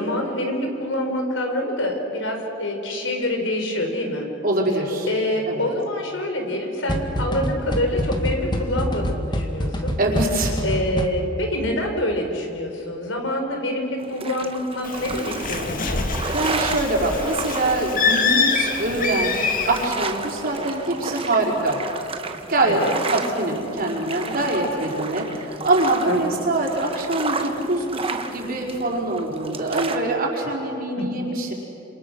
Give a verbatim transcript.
Zaman verimli kullanma kavramı da biraz, eee, kişiye göre değişiyor, değil mi? Olabilir. Eee, o Evet. zaman şöyle diyelim, sen anladığım kadarıyla çok verimli kullanmadığını düşünüyorsun. Evet. Eee, peki neden böyle düşünüyorsun? Zamanını verimli kullanman ne demek senin için? Yani, şöyle bak, mesela gündüz, öğlen, akşam bu saatlerin hepsi harika. Gayet de tatminim kendimden, gayet verimli ama böyle saat akşam dokuz buçuk gibi falan olduğunda, hani, böyle akşam yemeğini yemişim